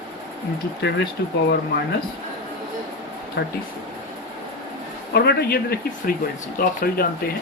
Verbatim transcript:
Into ten raise to power minus thirty four. और बेटा ये देखिए फ्रीक्वेंसी, तो आप सभी जानते हैं